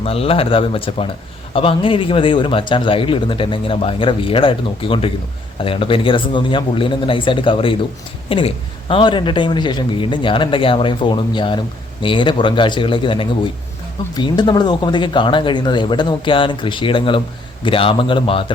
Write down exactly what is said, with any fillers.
നല്ല ഹരിതാഭയും പച്ചപ്പാണ്. അപ്പോൾ അങ്ങനെ ഇരിക്കുമ്പോൾ ഒരു മച്ചാൻ സൈഡിൽ ഇരുന്നിട്ട് എന്നെ ഇങ്ങനെ ഭയങ്കര വിയേഡായിട്ട് നോക്കിക്കൊണ്ടിരിക്കുന്നു. അത് കണ്ടപ്പോൾ എനിക്ക് രസം തോന്നി. ഞാൻ പുള്ളീനെ ഒന്ന് നൈസായിട്ട് കവർ ചെയ്തു. എനിവേ ആ ഒരു എൻ്റർടൈൻമെൻറ്റിന് ശേഷം വീണ്ടും ഞാൻ എൻ്റെ ക്യാമറയും ഫോണും ഞാനും നേരെ പുറം കാഴ്ചകളിലേക്ക് തന്നെ അങ്ങ് പോയി. അപ്പോൾ വീണ്ടും നമ്മൾ നോക്കുമ്പോഴത്തേക്ക് കാണാൻ കഴിയുന്നത് എവിടെ നോക്കിയാലും കൃഷിയിടങ്ങളും ഗ്രാമങ്ങളും മാത്രം.